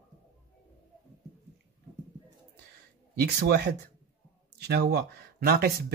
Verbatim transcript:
إكس واحد شنو هو؟ ناقص